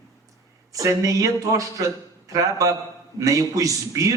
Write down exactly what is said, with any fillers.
Це не є то, що треба на якусь збір